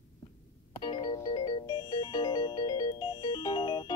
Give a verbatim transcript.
(no speech)